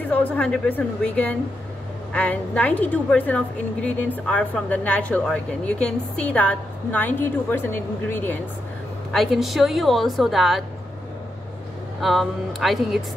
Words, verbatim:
is also one hundred percent vegan, and ninety-two percent of ingredients are from the natural organ. You can see that ninety-two percent ingredients. I can show you also that um, I think it's